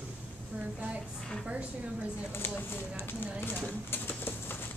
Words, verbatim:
For facts, the first female president was elected in nineteen ninety-nine.